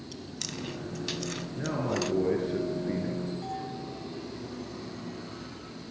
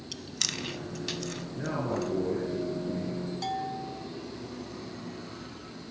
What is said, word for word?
Now, my boys, said the Phoenix,